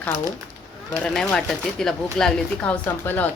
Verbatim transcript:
खाऊ बरं नाही वाटत आहे, तिला भूक लागली होती, खाऊ संपला होता.